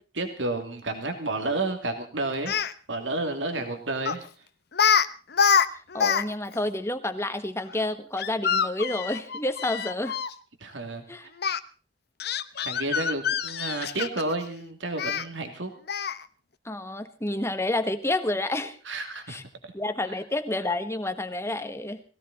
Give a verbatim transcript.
Tiếc kiểu cảm giác bỏ lỡ cả cuộc đời ấy, bỏ lỡ là lỡ cả cuộc đời ấy. Ồ, nhưng mà thôi đến lúc gặp lại thì thằng kia cũng có gia đình mới rồi, biết sao giờ. Ờ. Thằng kia chắc là cũng uh, tiếc thôi, chắc là vẫn hạnh phúc. Ờ, nhìn thằng đấy là thấy tiếc rồi đấy. Dạ, thằng đấy tiếc điều đấy nhưng mà thằng đấy lại